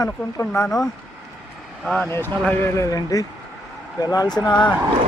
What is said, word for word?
అనుకుంటున్నాను. నేషనల్ హైవేలో వెళ్ళండి వెళ్ళాల్సిన